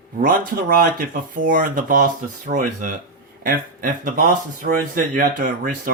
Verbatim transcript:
run to the rocket before the boss destroys it. If if the boss destroys it, you have to restart